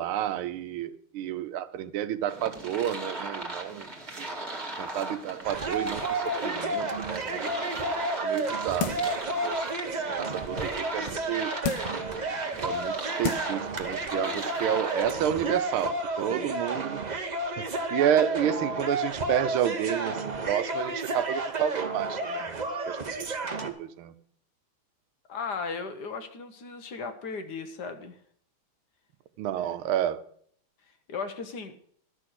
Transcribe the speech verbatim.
lá e, e aprender a lidar com a dor, né? Não tentar lidar com a dor e não com o sofrimento, né? Meio bizarro. Essa dor aqui é muito específica, né? Que é, que é, essa é universal, que todo mundo... E, é, e assim, quando a gente perde alguém assim, próximo, a gente acaba dando valor mais, né? As pessoas vidas, né? Ah, eu, eu acho que não precisa chegar a perder, sabe? Não, é. Eu acho que assim,